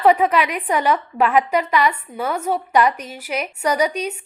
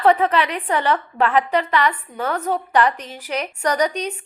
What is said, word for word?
पथकाने सलग बहात्तर तास न झोपता तीनशे सदतीस